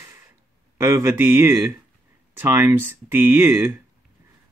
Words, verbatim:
over du times du